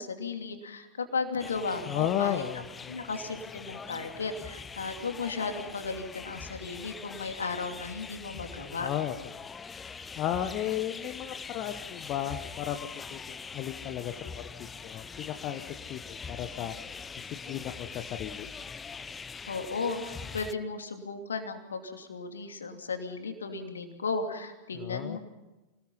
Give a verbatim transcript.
sarili kapag nagawa mo at Ah, okey. nakaset ka ng target at huwag masyadong pagalitin ang sarili kung may araw na hindi mo magawa. Ah, okey. Ah, eh, may mga paraan po ba para matukoy kung alin talaga sa ehersisyo ang pinakaepektibo para sa disiplina ko sa sarili? Oo, pwede mong subukan ang pagsusuri sa sarili tuwing linggo. Tingnan mo Ah.